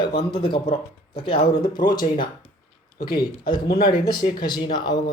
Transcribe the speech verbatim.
வந்ததுக்கப்புறம் ஓகே அவர் வந்து bro China. Okay அதுக்கு முன்னாடி இருந்த ஷேக் ஹசீனா அவங்க